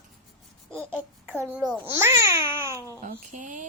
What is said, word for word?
มีเอ็ดขนมมากโอเค